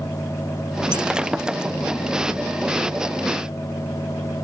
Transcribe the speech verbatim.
(no speech)